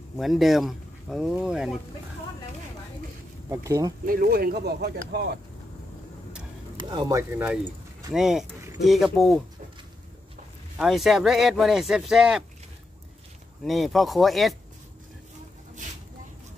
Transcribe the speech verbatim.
เหมือนเดิมโอ้อันนี้ปลาเข็งไม่รู้เห็นเขาบอกเขาจะทอดเอามาจากไหนอีกนี่จีกระปูเอาแซ่บด้วยเอสมาเนี่ยแซ่บแซ่บนี่พ่อครัวเอส